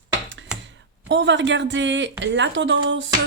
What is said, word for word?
On va regarder la tendance